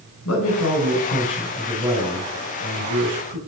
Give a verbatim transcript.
Let me call the attention to the land and verse